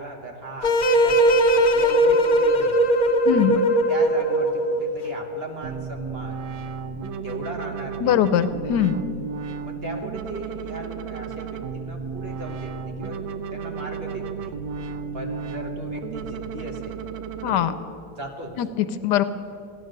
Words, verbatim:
तर हा त्या जागेवरती कुठेतरी आपला मान सन्मान तेवढा राहणार. बरोबर. पण त्यामुळे ते ह्या अशा व्यक्तींना पुढे जाऊ देत नाही किंवा त्यांना मार्ग देत नाही. पण जर तो व्यक्ती जिद्दी असेल जातो. नक्कीच. बरोबर.